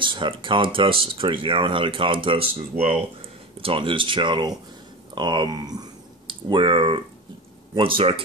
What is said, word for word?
had a contest. Crazy Aaron had a contest as well. It's on his channel, um, where once that